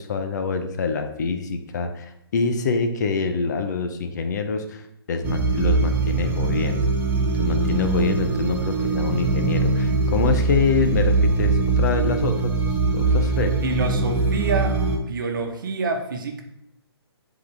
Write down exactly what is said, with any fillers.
eso a la vuelta de la física y sé que él a los ingenieros les man- los mantiene jodiendo. Los mantiene jodiendo, entonces no creo que sea un ingeniero. ¿Cómo es que me repites otra vez las otras, otras tres? Filosofía, biología, física.